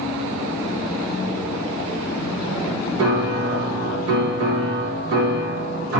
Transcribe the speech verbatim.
(no speech)